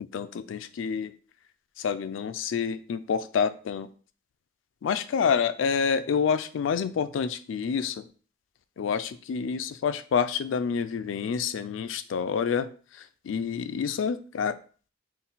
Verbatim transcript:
Então tu tens que, sabe, não se importar tanto. Mas, cara, é, eu acho que mais importante que isso, eu acho que isso faz parte da minha vivência, minha história, e isso é,